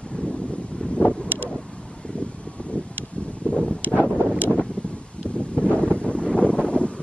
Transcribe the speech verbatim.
(no speech)